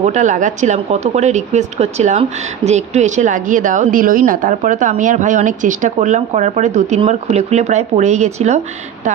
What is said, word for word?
ওটা লাগাচ্ছিলাম, কত করে রিকোয়েস্ট করছিলাম যে একটু এসে লাগিয়ে দাও, দিলই না। তারপরে তো আমি আর ভাই অনেক চেষ্টা করলাম, করার পরে দু তিনবার খুলে খুলে প্রায় পড়েই গেছিলো। তা